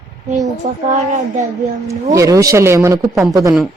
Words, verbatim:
నీ ఉపకార ద్రవ్యమును యెరూషలేమునకు పంపుదును.